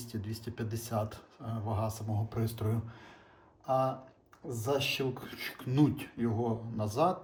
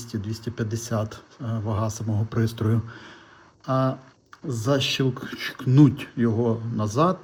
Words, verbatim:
– двісті п'ятдесят вага самого пристрою. А защелкнуть його назад